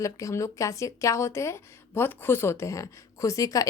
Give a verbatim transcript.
मतलब कि हम लोग क्या क्या होते हैं, बहुत खुश होते हैं। खुशी का